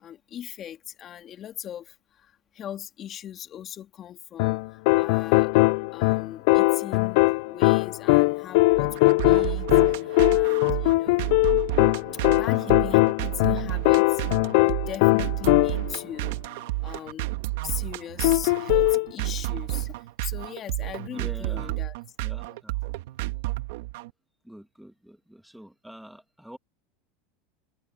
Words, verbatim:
um, effects, and a lot of health issues also come from our um, eating ways and how what we eat, and you know bad eating eating habits would definitely lead to um, serious health issues. So yes, I agree with you on Yeah, that. yeah, yeah. Good, good, good, good. So, uh, I